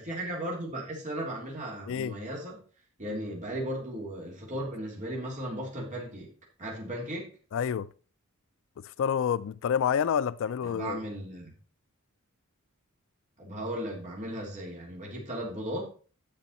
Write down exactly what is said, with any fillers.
في حاجة برضه باحس إن أنا باعملها ايه؟ مميزة، يعني بقى لي برضه الفطار بالنسبة لي مثلًا بافطر pancake، عارف الpancake؟ ايوه. بتفطروا بطريقه معينه ولا بتعملوا؟ باعمل طب هاقول لك باعملها إزاي، يعني باجيب ثلاث بيضات